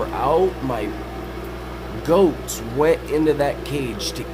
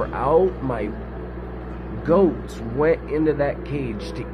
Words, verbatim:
out. My goats went into that cage to